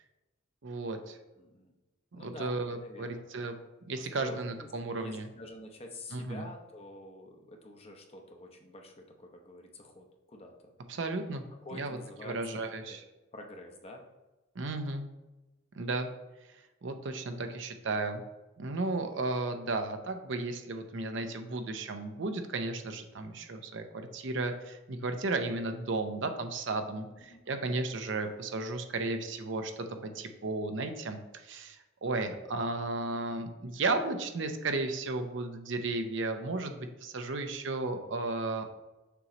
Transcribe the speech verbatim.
Вот. Ну Вот, да, э, как и говорится, если каждый на таком если если уровне. даже начать с Мгм. себя, то это уже что-то очень большой такой, как говорится, ход куда-то. Абсолютно. Какой Я это вот так и называется выражаюсь. прогресс, да? Мгм. Да, вот точно так и считаю. Ну, э, да, а так бы, если вот у меня, знаете, в будущем будет, конечно же, там еще своя квартира, не квартира, а именно дом, да, там с садом, Мгм, я, мгм. конечно же, посажу, скорее всего, что-то по типу, знаете, ой, а, яблочные, скорее всего, будут деревья, может быть, посажу еще, а